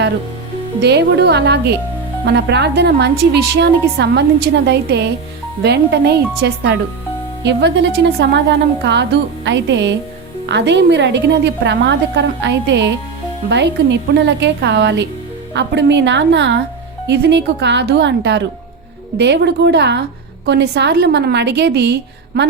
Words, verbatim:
దేవుడు అలాగే మన ప్రార్థన మంచి విషయానికి సంబంధించినదైతే వెంటనే ఇచ్చేస్తాడు. ఇవ్వదలిచిన సమాధానం కాదు అయితే, అదే మీరు అడిగినది ప్రమాదకరం అయితే బైక్ నిపుణులకే కావాలి. అప్పుడు మీ నాన్న ఇది నీకు కాదు అంటారు. దేవుడు కూడా కొన్నిసార్లు మనం అడిగేది మన